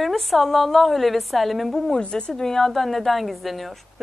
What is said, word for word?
Peygamberimiz sallallahu aleyhi ve sellemin bu mucizesi dünyadan neden gizleniyor?